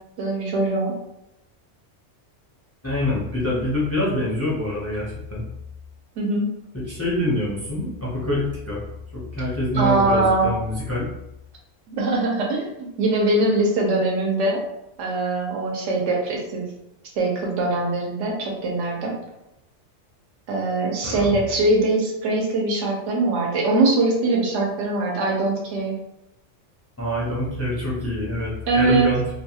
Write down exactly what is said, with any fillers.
Böyle bir çocuğum. Aynen. Bir de, bir de biraz benziyor bu arada gerçekten. Hı hı. Peki şey dinliyor musun? Apocalyptica. Çok herkes dinlemez birazcık daha Aa, müzikal. yine benim lise dönemimde eee, o şey depresif şey kız dönemlerinde çok dinlerdim. Eee şeyle Three Days Grace'le bir şarkıları mı vardı? Onun solistliyle bir şarkıları vardı. I Don't Care. I Don't Care çok iyi. Evet. Aaron Evet. Gunn